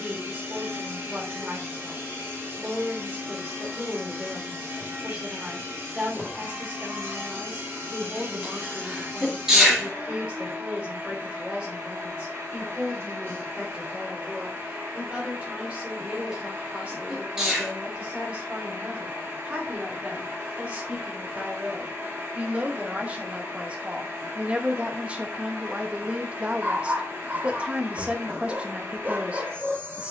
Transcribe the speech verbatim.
sport un lifestyle. Lord states that we will obey our master. Verse twenty-nine, thou that castest down mine eyes, behold the monster with the flying snake, who cleaves the hills and breaketh walls and mountains. Behold him who effecteth all war. In other times sin hateth not costly uh, raiment to satisfy another. Happy art thou, and speaking with thy will. Below there I shall likewise fall. Whenever that one shall come who I believed thou wast. What time the sudden question I propose?